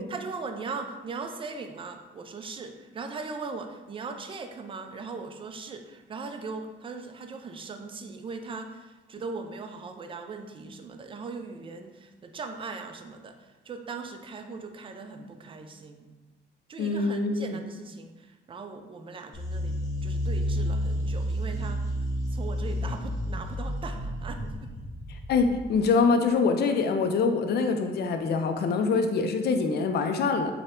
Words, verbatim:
他就问我你要你要 saving 吗？我说是，然后他又问我你要 check 吗？然后我说是，然后他就给我，他就他就很生气，因为他觉得我没有好好回答问题什么的，然后又语言的障碍啊什么的，就当时开户就开得很不开心，就一个很简单的事情，然后我我们俩就那里就是对峙了很久，因为他从我这里拿不拿不到答案。哎，你知道吗？就是我这一点，我觉得我的那个中介还比较好，可能说也是这几年完善了。